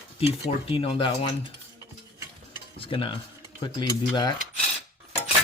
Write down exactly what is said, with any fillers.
T fourteen on that one. Just gonna quickly do that.